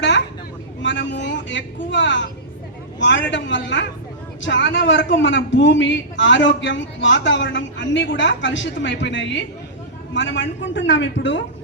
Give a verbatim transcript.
మనము ఎక్కువ వాడడం వల్ల చాలా వరకు మన భూమి, ఆరోగ్యం, వాతావరణం అన్నీ కూడా కలుషితం అయిపోయినాయి. మనం అనుకుంటున్నాం ఇప్పుడు